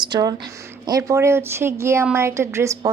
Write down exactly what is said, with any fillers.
Stall. এরপরে হচ্ছে গিয়ে আমার একটা ড্রেস